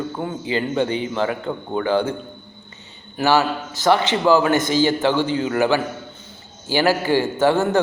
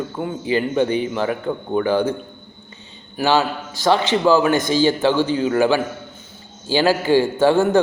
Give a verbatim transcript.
இருக்கும் என்பதை மறக்கக்கூடாது. நான் சாட்சி பாவனை செய்ய தகுதியுள்ளவன். எனக்கு தகுந்த